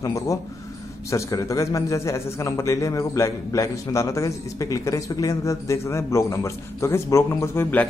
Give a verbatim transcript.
Number को search करें। तो गाइस मैंने जैसे एसएस का नंबर ले लिया, मेरे को ब्लैक ब्लैक लिस्ट में डाला, तो गाइस इस पे क्लिक करें। इस पे क्लिक करके देख सकते हैं ब्लॉक नंबर्स। तो गाइस ब्लॉक नंबर्स को भी ब्लैक